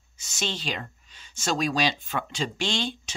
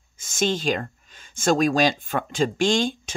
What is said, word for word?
C here. So we went from to B to